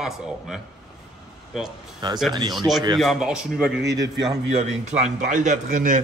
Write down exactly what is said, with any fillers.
auch, ne? Ja. Da ist ja eigentlich auch nicht schwer. Hier haben wir auch schon über geredet. Wir haben wieder den kleinen Ball da drinne.